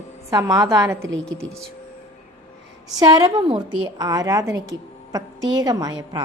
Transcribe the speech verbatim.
സമാധാനത്തിലേക്ക് തിരിച്ചു. ശരഭമൂർത്തിയെ ആരാധനയ്ക്ക് പ്രത്യേകമായ പ്രാർത്ഥന.